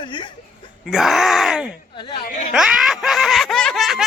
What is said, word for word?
ગાય